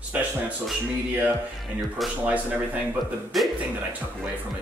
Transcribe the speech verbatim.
especially on social media, and you're personalizing everything. But the big thing that I took away from it